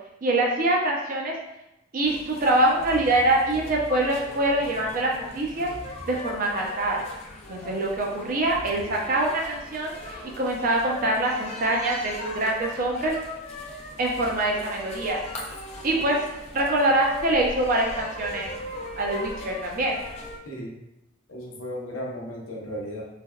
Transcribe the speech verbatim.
Y él hacía canciones y su trabajo en realidad era ir de pueblo en pueblo llevando las noticias de forma narrada. Entonces lo que ocurría, él sacaba una canción y comenzaba a contar las hazañas de sus grandes hombres en forma de esa melodía. Y pues recordarás que le hizo varias canciones a The Witcher también. Sí, eso fue un gran momento en realidad.